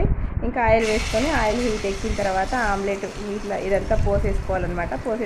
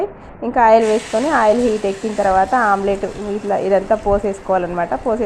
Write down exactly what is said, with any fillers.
ఇంకా ఆయిల్ వేసుకొని oil heat ఎక్కిన తర్వాత ఆమ్లెట్ ఇట్లా ఇదంతా పోసేసుకోవాలన్నమాట. పోసే